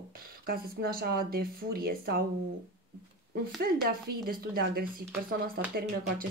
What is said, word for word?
ca să spun așa, de furie sau un fel de a fi destul de agresiv. Persoana asta termină cu acest